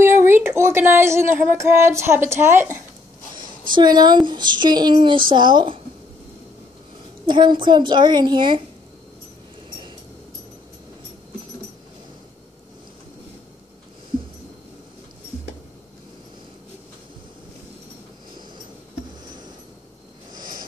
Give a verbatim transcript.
We are reorganizing the hermit crab's habitat. So right now I'm straightening this out. The hermit crabs are in here.